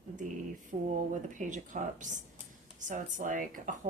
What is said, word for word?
the Fool with the Page of Cups. So it's like a whole